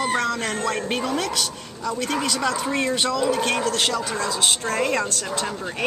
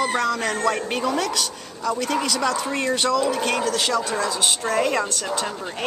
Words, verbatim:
Brown and white beagle mix. Uh, we think he's about three years old. He came to the shelter as a stray on September eighth.